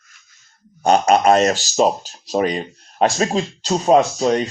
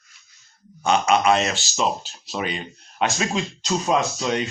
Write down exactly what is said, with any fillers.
I, I, I have stopped. Sorry. I speak with too fast, so if